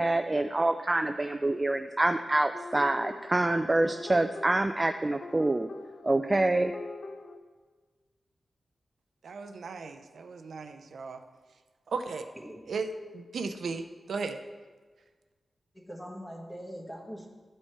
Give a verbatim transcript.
and all kind of bamboo earrings. I'm outside. Converse, Chucks, I'm acting a fool, okay? That was nice. That was nice, y'all. Okay, it, Peace, Queen. Go ahead. Because I'm like, dang, I was